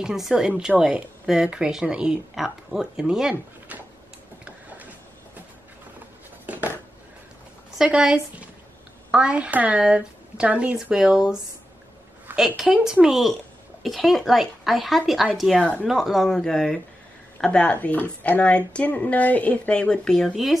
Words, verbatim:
you can still enjoy the creation that you output in the end. So guys, I have done these wheels. It came to me, it came, like, I had the idea not long ago about these, and I didn't know if they would be of use.